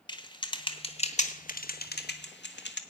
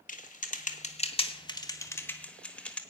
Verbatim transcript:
(no speech)